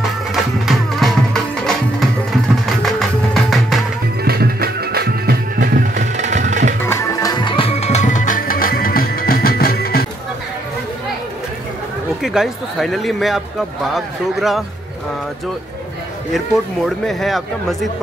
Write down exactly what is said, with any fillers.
okay guys, तो finally मैं आपका बागडोगरा जो एयरपोर्ट मोड़ में है आपका मस्जिद